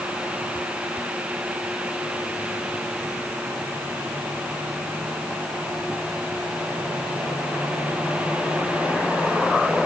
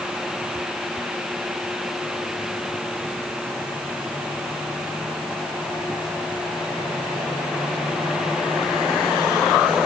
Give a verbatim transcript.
(no speech)